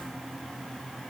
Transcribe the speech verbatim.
(no speech)